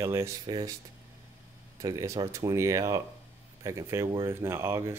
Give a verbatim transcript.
L S Fest. Took the S R twenty out back in February, it's now August.